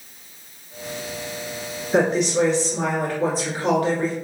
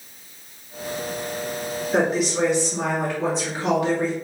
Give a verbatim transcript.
But this way a smile at once recalled everything.